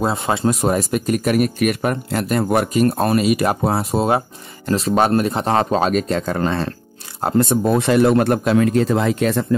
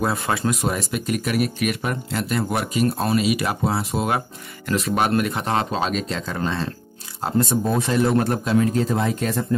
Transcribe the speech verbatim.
वो यहाँ फर्स्ट में सो रहा है। इस पर क्लिक करेंगे क्रिएट पर, कहते हैं वर्किंग ऑन इट, आपको यहाँ शो होगा। एंड उसके बाद मैं दिखाता हूँ आपको आगे क्या करना है। आप में से बहुत सारे लोग मतलब कमेंट किए थे भाई कैसे अपने